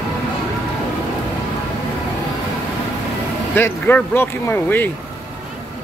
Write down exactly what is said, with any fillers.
That girl blocking my way.